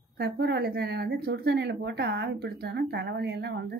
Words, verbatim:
கற்பூரவள்ளி தழை வந்து சுடு தண்ணியில் போட்டு ஆவி பிடித்தோன்னா தலைவலியெல்லாம் வந்து